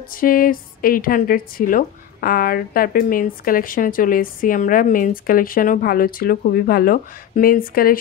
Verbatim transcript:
হচ্ছে eight hundred ছিল। আর তারপরে মেন্স কালেকশানে চলে এসেছি আমরা। মেন্স কালেকশানও ভালো ছিল, খুবই ভালো। Men's collection